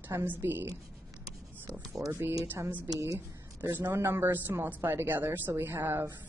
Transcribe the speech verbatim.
times b. So four b times b. There's no numbers to multiply together, so we have